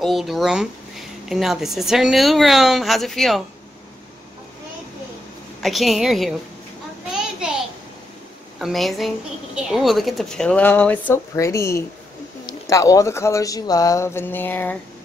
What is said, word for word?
old room, and now this is her new room. How's it feel? Amazing. I can't hear you. Amazing. Amazing? Yeah. Ooh, look at the pillow. It's so pretty. Mm-hmm. Got all the colors you love in there.